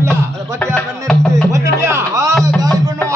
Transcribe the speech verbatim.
அத பத்தியா வெண்ண இருக்குது. பத்தியா? ஆ காலி பண்ணுவோம்.